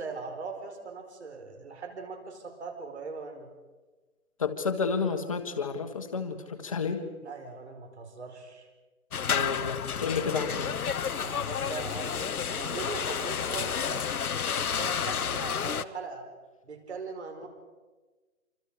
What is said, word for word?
زي العراف يا اسطى، نفس لحد ما القصه بتاعته قريبه منه. طب تصدق ان انا ما سمعتش العراف اصلا، ما اتفرجتش عليه. لا يا راجل ما تهزرش. قول لي كده عنه. حلقه بيتكلم عن